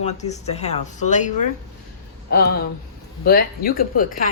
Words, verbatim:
I want this to have flavor. Um, but you could put cayenne.